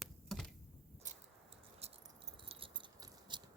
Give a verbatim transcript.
(no speech)